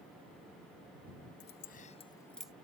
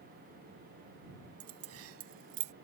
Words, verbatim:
(no speech)